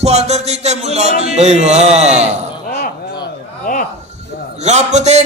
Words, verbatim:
Father ਦੀ ਤੇ ਮੁੱਲਾ ਦੀ। ਬਈ ਵਾਹ, ਰੱਬ ਦੇ